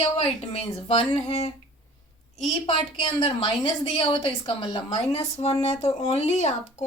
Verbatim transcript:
हुआ it means one है। ई part के अंदर माइनस दिया हुआ तो इसका मतलब माइनस वन है। तो ओनली आपको